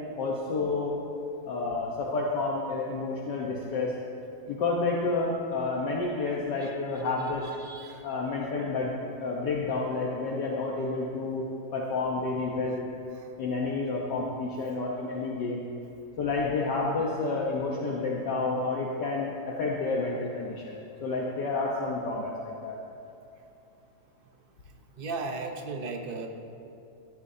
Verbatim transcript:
also uh, suffered from uh, emotional distress, because like uh, uh, many players like uh, have this uh, mental bed- uh, breakdown, like when they are not able to perform really well in any uh, competition or in any game. So like they have this uh, emotional breakdown, or it can affect their mental condition. So like there are some drawbacks like that. Yeah, actually, like uh,